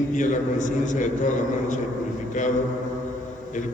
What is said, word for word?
y a la conciencia de toda la mancha y purificado